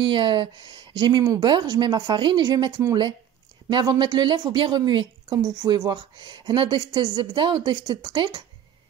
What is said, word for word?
euh, j'ai mis mon beurre, je mets ma farine et je vais mettre mon lait. Mais avant de mettre le lait, il faut bien remuer, comme vous pouvez voir. هنا ضفت الزبدة وضفت الدقيق